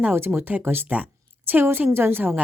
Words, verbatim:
나오지 못할 것이다. 최후 생존 성함